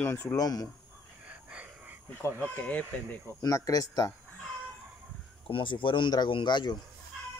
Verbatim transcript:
en su lomo. ¿Un cono qué es, pendejo? Una cresta, como si fuera un dragón gallo.